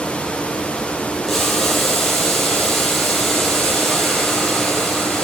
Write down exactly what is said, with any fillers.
(no speech)